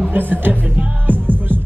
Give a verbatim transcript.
That's a different